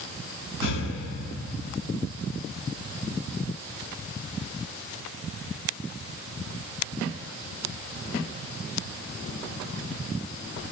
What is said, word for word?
(no speech)